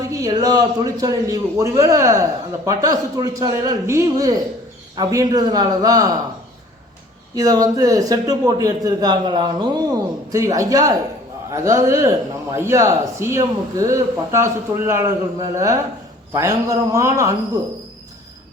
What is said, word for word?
எல்லா தொழிற்சாலையும் லீவு. ஒருவேளை அந்த பட்டாசு தொழிற்சாலையெல்லாம் லீவு அப்படின்றதுனால தான் இதை வந்து செட்டு போட்டு எடுத்திருக்காங்களானும் தெரியல. ஐயா, அதாவது நம்ம ஐயா சிஎம்முக்கு பட்டாசு தொழிலாளர்கள் மேலே பயங்கரமான அன்பு.